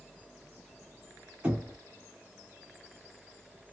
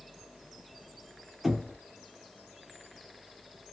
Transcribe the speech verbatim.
(no speech)